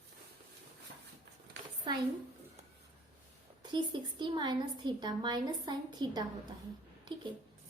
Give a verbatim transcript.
Sine three sixty minus theta, minus sine theta होता है, ठीक है।